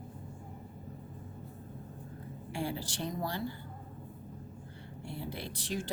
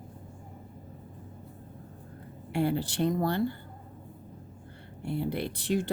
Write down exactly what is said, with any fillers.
and a chain one and a two